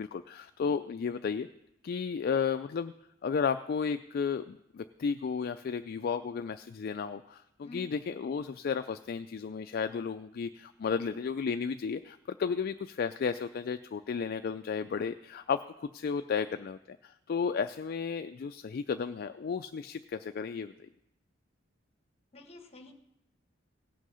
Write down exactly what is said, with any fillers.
बिल्कुल। तो ये बताइए कि अ, मतलब अगर आपको एक व्यक्ति को या फिर एक युवा को अगर मैसेज देना हो, क्योंकि हुँ, देखिए वो सबसे ज़्यादा फँसते हैं इन चीज़ों में, शायद वो लोगों की मदद लेते हैं, जो कि लेनी भी चाहिए। पर कभी-कभी कुछ फ़ैसले ऐसे होते हैं, चाहे छोटे लेने हैं कदम, चाहे बड़े, आपको खुद से वो तय करने होते हैं। तो ऐसे में जो सही कदम है, वो सुनिश्चित कैसे करें, ये बताइए? देखिए सही